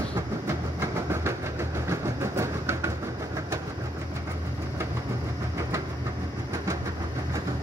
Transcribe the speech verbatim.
(no speech)